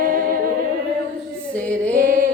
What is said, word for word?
Serei